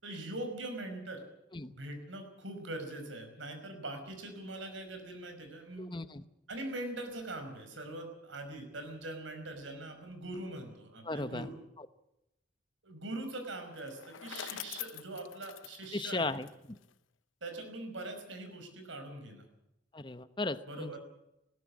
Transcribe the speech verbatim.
तर योग्य मेंटर हं. भेटणं खूप गरजेचं आहे. नाहीतर बाकीचे तुम्हाला काय करतील माहिती आहे का? हं, हं. आणि मेंटरचं काम आहे सर्वात आधी ज्या मेंटर ज्यांना आपण गुरु म्हणतो, आपले बरोबर. गुरु. हो. गुरुचं काम काय असतं, की शिष्य जो आपला शिष्य शिष्य आहे, आहे. हं. त्याच्याकडून बऱ्याच काही गोष्टी काढून घेणं. अरे वाह! खरंच म्हणजे बरोबर?